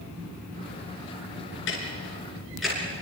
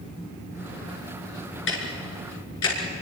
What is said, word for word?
(no speech)